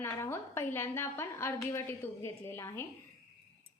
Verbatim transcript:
आहोत. पहिल्यांदा आपण अर्धी वाटी तूप घेतलेलं आहे.